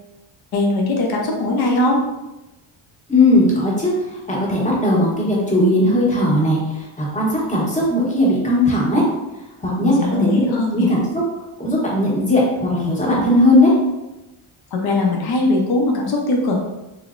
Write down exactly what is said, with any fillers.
về thiết kế cảm xúc mỗi ngày không? Ừm, có chứ. Bạn có thể bắt đầu bằng cái việc chú ý đến hơi thở này và quan sát cảm xúc mỗi khi mà bị căng thẳng ấy. Hoặc nhé, bạn có thể liên tục chú ý cảm xúc cũng giúp bạn nhận diện hoặc là hiểu rõ bản thân hơn đấy. Thật ra là mình hay bị cuốn vào cảm xúc tiêu cực.